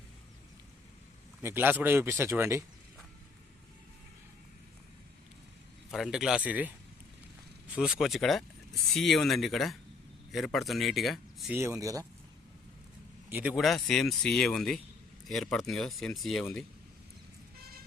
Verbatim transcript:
మీకు గ్లాస్ కూడా చూపిస్తా చూడండి. ఫ్రంట్ గ్లాస్ ఇది చూసుకోవచ్చు. ఇక్కడ సీఏ ఉందండి, ఇక్కడ ఏర్పడుతుంది నీట్గా సీఏ ఉంది కదా. ఇది కూడా సేమ్ సీఏ ఉంది, ఏర్పడుతుంది కదా, సేమ్ సీఏ ఉంది.